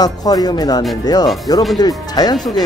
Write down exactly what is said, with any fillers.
아쿠아리움에 나왔는데요. 여러분들 자연 속에